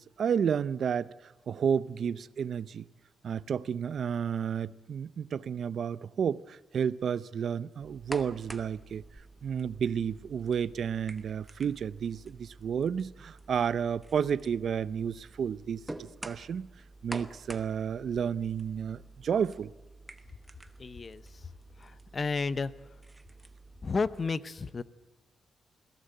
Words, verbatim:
I learned that hope gives energy. Uh, talking, uh, talking about hope help us learn uh, words like uh, mm, believe, wait, and uh, future. These these words are uh, positive and useful. This discussion makes uh, learning uh, joyful. Yes. And uh, hope makes